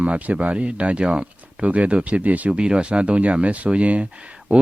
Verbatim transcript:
မှာဖြစ်ပါတယ်ဒါကြောင့်ထိုကဲ့သို့ဖြစ်ဖြစ်ရှုပြီးတော့စားသုံးကြမယ်ဆိုရင်